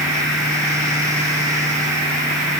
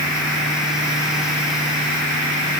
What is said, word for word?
(no speech)